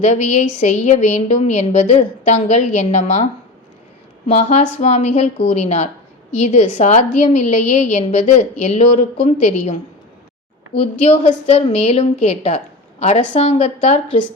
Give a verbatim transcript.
உதவியை செய்ய வேண்டும் என்பது தங்கள் எண்ணமா? மகா சுவாமிகள் கூறினார், இது சாத்தியமில்லையே என்பது எல்லோருக்கும் தெரியும். உத்தியோகஸ்தர் மேலும் கேட்டார், அரசாங்கத்தார் கிறிஸ்தவ